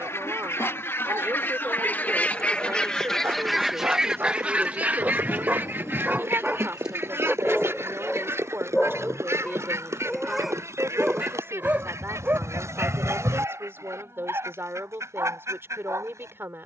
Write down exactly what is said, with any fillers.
proceedings at that time, and cited evidence was one of those desirable things which could only become at